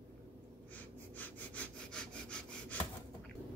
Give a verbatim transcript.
(no speech)